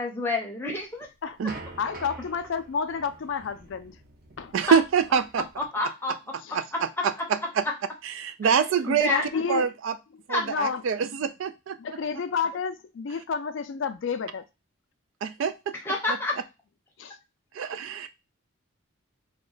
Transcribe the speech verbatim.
as well, right? I talk to myself more than I talk to my husband. That's a great that tip is, for, up for the no, actors. The crazy part is these conversations are way better.